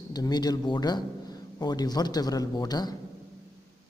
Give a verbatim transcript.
the medial border or the vertebral border.